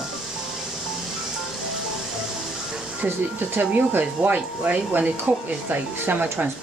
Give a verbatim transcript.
Because the tapioca is white, right? When they cook, it's like semi-transparent.